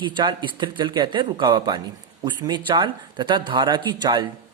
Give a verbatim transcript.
की चाल स्थिर जल कहते हैं रुका हुआ पानी, उसमें चाल तथा धारा की चाल